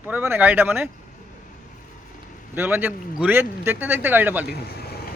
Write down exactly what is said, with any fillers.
পরে মানে গাড়িটা মানে দেখলাম যে ঘুরে দেখতে দেখতে গাড়িটা পাল্টে গেছে।